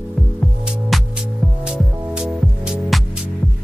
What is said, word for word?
(no speech)